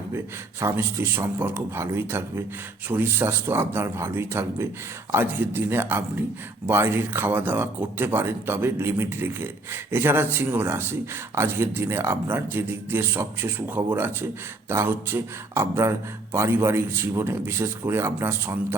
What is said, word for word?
থাকবে, স্বামী স্ত্রীর সম্পর্ক ভালোই থাকবে, শরীর স্বাস্থ্য আপনার ভালোই থাকবে। আজকের দিনে আপনি বাইরের খাওয়া দাওয়া করতে পারেন, তবে লিমিট রেখে। এছাড়া সিংহ রাশি, আজকের দিনে আপনার যে দিক দিয়ে সবচেয়ে সুখবর আছে তা হচ্ছে আপনার পারিবারিক জীবনে, বিশেষ করে আপনার সন্তান